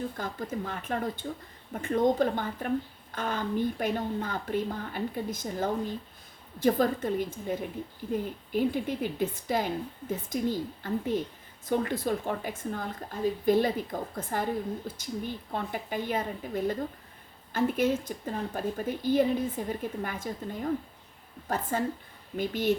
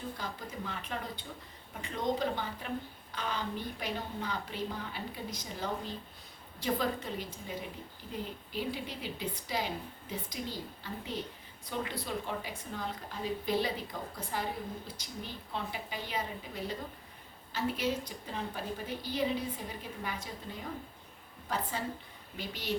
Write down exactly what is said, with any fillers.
కాకపోతే మాట్లాడవచ్చు, బట్ లోపల మాత్రం ఆ మీ పైన ఉన్న ఆ ప్రేమ అన్కండిషనల్ లవ్ని ఎవరు తొలగించలేరండి. ఇది ఏంటంటే ఇది డెస్టైన్ డెస్టినీ అంతే. సోల్ టు సోల్ కాంటాక్ట్స్ ఉన్న వాళ్ళకి అది వెళ్ళదు. ఇక ఒక్కసారి వచ్చింది కాంటాక్ట్ అయ్యారంటే వెళ్ళదు. అందుకే చెప్తున్నాను పదే పదే, ఈ ఎనర్జీస్ ఎవరికైతే మ్యాచ్ అవుతున్నాయో పర్సన్ మేబీ